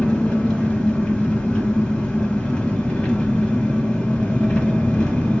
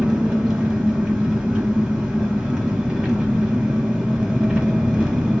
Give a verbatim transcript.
(no speech)